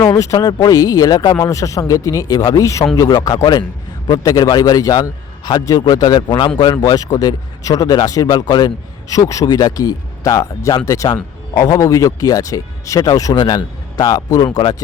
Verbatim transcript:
অনুষ্ঠানের পরেই এলাকার মানুষের সঙ্গে তিনি এভাবেই সংযোগ রক্ষা করেন। প্রত্যেকের বাড়ি বাড়ি যান, হাত জোর করে তাদের প্রণাম করেন, বয়স্কদের ছোটদের আশীর্বাদ করেন, সুখ সুবিধা কী তা জানতে চান, অভাব অভিযোগ কী আছে সেটাও শুনে নেন, তা পূরণ করার